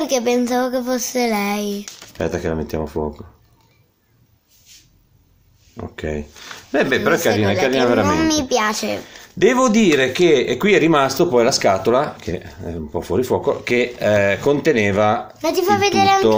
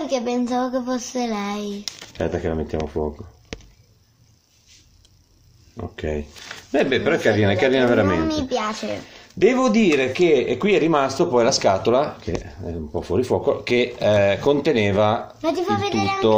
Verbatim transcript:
Perché pensavo che fosse lei. Aspetta che la mettiamo a fuoco. Ok. Beh, beh, però è carina, è carina veramente. Non mi piace. Devo dire che, e qui è rimasto poi la scatola, che è un po' fuori fuoco, che eh, conteneva. Ma ti fa vedere tutto.